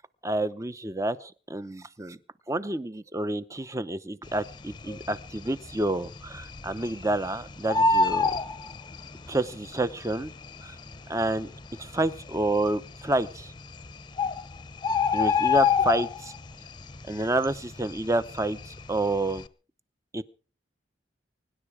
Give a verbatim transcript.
I agree to that. And um, one thing with its orientation is it act- it, it activates your amygdala, that is your threat detection, and it fights or flight. You know, it either fights, and the nervous system either fights or it